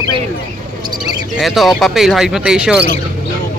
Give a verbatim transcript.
Ito, Opa Pale, high mutation.